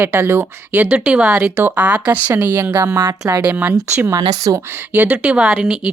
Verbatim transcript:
తెలివితేటలు, ఎదుటి వారితో ఆకర్షణీయంగా మాట్లాడే మంచి మనసు, ఎదుటి వారిని